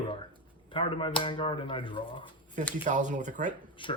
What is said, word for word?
Power to my Vanguard and I draw. fifty thousand with a crit? Sure.